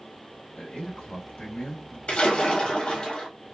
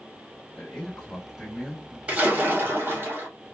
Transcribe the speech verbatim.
At eight o'clock they may